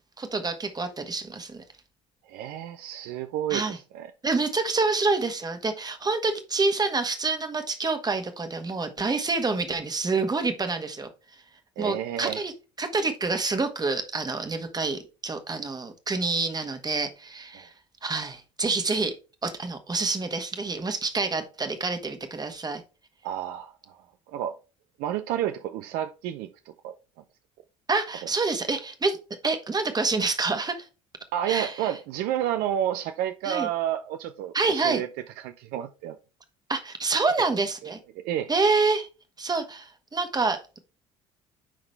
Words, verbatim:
ことが結構あったりしますね。ええ、すごいはい。ですね。で、めちゃくちゃ面白いですよ。で、ほんとに小さな普通の町教会とかでも、大聖堂みたいにすごい立派なんですよ。えもうカトえ、リカトリックがすごくあの根深いきょあの国なので、はい。はい。ぜひぜひ、おあのおすすめです。ぜひ、もし機会があったら行かれてみてください。ああ、なんか、マルタ料理ってこう、うさぎ肉とかなんですか？こあ、う、食べそうです。え、めえ、なんで詳しいんですか？あ、いや、まあ、自分があの、社会はい。科をちょっとはいはい。遅れてた関係もあって、あの、あ、そうなんですね。ええ、ええ、そう、なんか